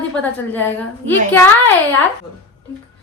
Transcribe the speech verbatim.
पता चल जाएगा। ये क्या है यार।